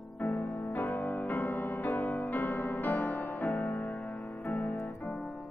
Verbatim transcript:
(no speech)